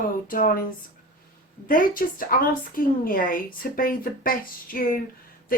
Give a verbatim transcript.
Oh, darlings, they're just asking you to be the best you that